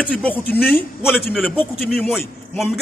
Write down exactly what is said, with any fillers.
ci bokku ci nii wala ci nële bokku ci nii mooy moom